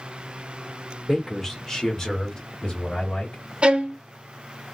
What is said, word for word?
Baker's, she observed, is what I like.